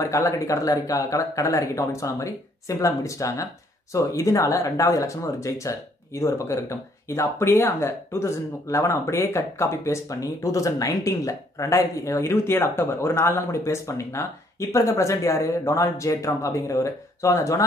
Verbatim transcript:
கடலை கட்டி கடலை இறக்கி கடலை இறக்கிட்டோம் அப்படின்னு சொன்ன மாதிரி சிம்பிளாக முடிச்சிட்டாங்க. ஸோ இதனால ரெண்டாவது எலெக்ஷனும் ஒரு ஜெயிச்சார். இது ஒரு பக்கம் இருக்கட்டும். இது அப்படியே அங்கே டூ தௌசண்ட் லெவன் அப்படியே கட் காப்பி பேஸ்ட் பண்ணி டூ தௌசண்ட் நைன்டீனில் ரெண்டாயிரத்தி இருபத்தி ஏழு அக்டோபர் ஒரு நாலு நாள் கூட பேஸ்ட் பண்ணிங்கன்னா இப்போ இருக்க பிரசிடென்ட் யாரு? டொனால்ட் ஜே ட்ரம்ப் அப்படிங்கிறவர். ஸோ அந்த